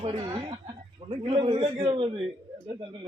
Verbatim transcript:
படி ஒன்னும் kilo kilo